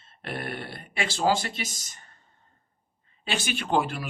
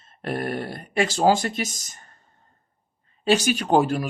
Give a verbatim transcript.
Eksi on sekiz. Eksi iki koyduğunuz